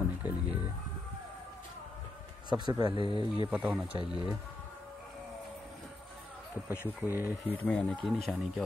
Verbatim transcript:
होने के लिए सबसे पहले ये पता होना चाहिए कि पशु को ये हीट में आने की निशानी क्या